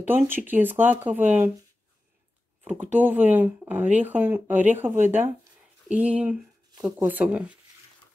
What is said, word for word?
Батончики злаковые, фруктовые, ореховые, ореховые, да, и кокосовые.